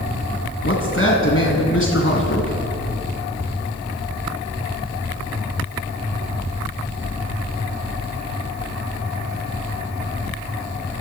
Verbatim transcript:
What's that? Demanded Mister Heartbroken.